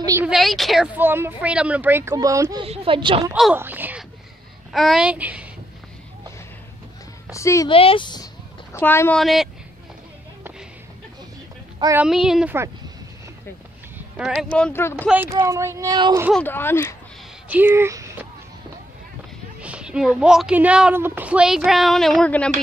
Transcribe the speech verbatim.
Be very careful. I'm afraid I'm gonna break a bone if I jump. Oh yeah. All right. See this? Climb on it. All right, I'll meet you in the front. Okay. All right, I'm going through the playground right now. Hold on. Here. And we're walking out of the playground, and we're gonna be